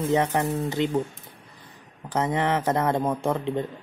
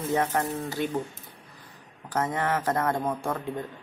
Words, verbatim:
dia akan ribut. Makanya kadang ada motor di